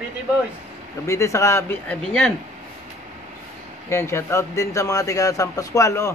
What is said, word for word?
Cavite boys. Cavite saka Binyan. Yan, shout out din sa mga taga San Pascual, oh.